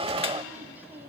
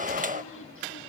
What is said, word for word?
(no speech)